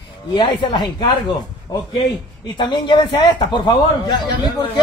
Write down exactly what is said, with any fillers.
Y ahí se las encargo, ok. Y también llévense a esta, por favor. ¿Y a mí por qué?